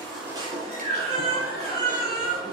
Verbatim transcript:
(no speech)